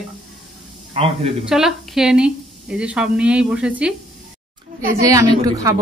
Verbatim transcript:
চলো খেয়ে নি। এই যে সব নিয়েই বসেছি, এই যে আমি একটু খাবো।